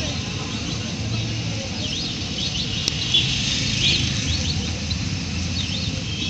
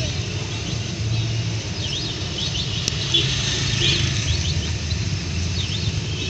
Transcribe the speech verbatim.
(no speech)